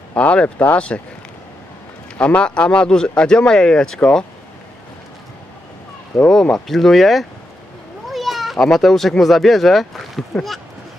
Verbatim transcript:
Ale ptaszek. A ma, a ma duży... A gdzie ma jajeczko? Tu ma. Pilnuje? Pilnuje. A Mateuszek mu zabierze? Nie.